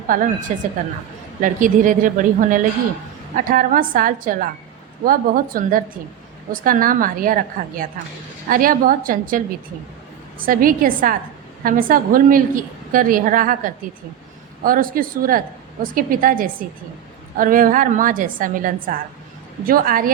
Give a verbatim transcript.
पालन अच्छे से करना। लड़की धीरे धीरे बड़ी होने लगी। अठारहवां साल चला। वह बहुत सुंदर थी। उसका नाम आर्या रखा गया था। आर्या बहुत चंचल भी थी। सभी के साथ हमेशा घुल मिल कर रहा करती थी और उसकी सूरत उसके पिता जैसी थी और व्यवहार माँ जैसा मिलनसार। जो आर्या